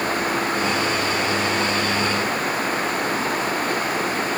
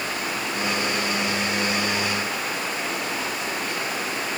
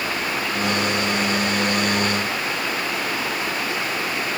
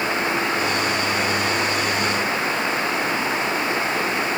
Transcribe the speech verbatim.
(no speech)